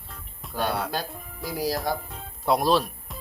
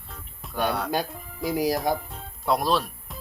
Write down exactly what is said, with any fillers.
ก็แม็กไม่มีครับสองรุ่น